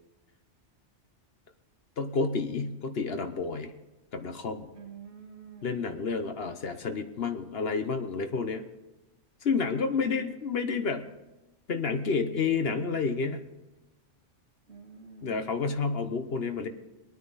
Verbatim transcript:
ต้องโกติโกติอารัมบอยกับนักคอมอืเล่นหนังมเรื่องอ่าแสบสนิทมั่งอะไรมั่งอะไรพวกเนี้ยซึ่งหนังก็ไม่ได้ไม่ได้แบบเป็นหนังเกรดเอหนังอะไรอย่างเงี้ยอืมเดี๋ยวเขาก็ชอบเอามุกพวกนี้มาเล่น